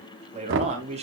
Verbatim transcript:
later on, we